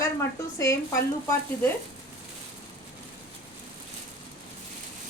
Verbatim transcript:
Colour மட்டும் same, பல்லு part இது.